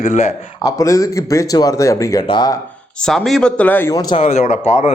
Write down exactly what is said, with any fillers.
இல்லை. அப்புறம் எதுக்கு பேச்சுவார்த்தை அப்படின்னு கேட்டால், சமீபத்தில் யுவன் சங்கர் ராஜாவோட பாடல்